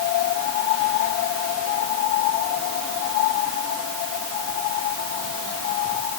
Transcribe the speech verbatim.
(no speech)